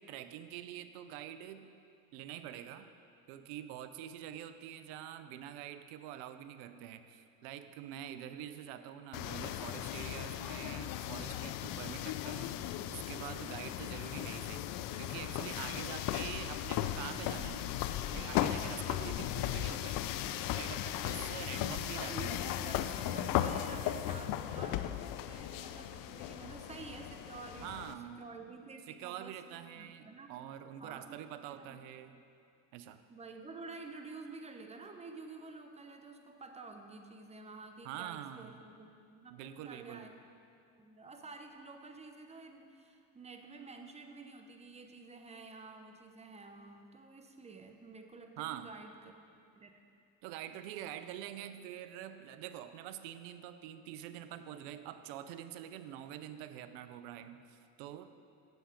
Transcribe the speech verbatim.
Trekking के लिए तो गाइड लेना ही पड़ेगा, क्योंकि बहुत सी ऐसी जगह होती है जहाँ बिना गाइड के वो अलाउ भी नहीं करते हैं। लाइक मैं इधर भी जैसे जाता हूँ ना, फॉरेस्ट एरिया में फॉरेस्ट में परमिट रखता हूँ, उसके बाद गाइड तो ज़रूरी नहीं थे, क्योंकि एक्चुअली आगे जाके अपने को कहाँ पर जाना है, आगे जाके रास्ता सिक्योर भी रहता है और उनको रास्ता भी पता होता है ऐसा। भाई वो थोड़ा इंट्रोड्यूस भी कर लेगा ना भाई, क्योंकि वो लोकल है तो उसको पता होगी चीज़ें वहाँ की क्या हाँ बिल्कुल बिल्कुल। और सारी लोकल चीज़ें तो नेट में मेंशन भी नहीं होती कि ये चीज़ें हैं यहाँ, वो चीज़ें हैं, तो इसलिए मेरे को लगता है गाइड कर तो गाइड तो ठीक है, गाइड कर लेंगे। फिर देखो अपने पास तीन दिन, तो अब तीन तीसरे दिन अपन पहुँच गए, अब चौथे दिन से लेकर नौवें दिन तक है अपना टूर राइड। तो